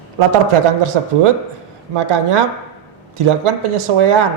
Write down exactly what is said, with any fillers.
latar belakang tersebut, makanya dilakukan penyesuaian